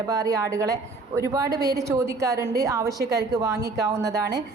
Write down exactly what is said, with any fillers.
മലബാറി ആടുകളെ ഒരുപാട് പേര് ചോദിക്കാറുണ്ട്, ആവശ്യക്കാർക്ക് വാങ്ങിക്കാവുന്നതാണ്.